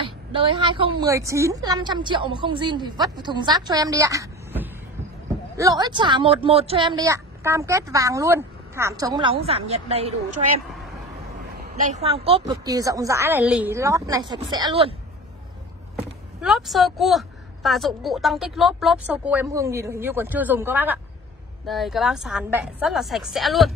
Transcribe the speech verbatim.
Đời hai không một chín, năm trăm triệu mà không zin thì vất vào thùng rác cho em đi ạ. Lỗi trả một một cho em đi ạ. Cam kết vàng luôn. Thảm chống nóng giảm nhiệt đầy đủ cho em. Đây khoang cốp cực kỳ rộng rãi này, lỉ lót này sạch sẽ luôn. Lốp sơ cua và dụng cụ tăng kích lốp. Lốp sơ cua em Hương nhìn hình như còn chưa dùng các bác ạ. Đây các bác sàn bẹ rất là sạch sẽ luôn.